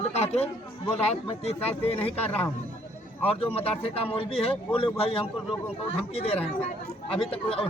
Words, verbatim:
के बोल रहा है मैं तीस साल से नहीं कर रहा हूँ, और जो मदरसे का मौलवी है वो लोग भाई हमको लोगों को धमकी दे रहे हैं। अभी तक